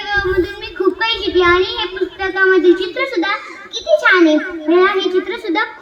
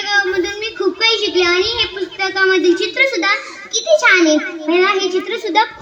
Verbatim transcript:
मधून मी खूप काही शिकले आणि हे पुस्तकामधील चित्र सुद्धा किती छान आहे. मला हे चित्र सुद्धा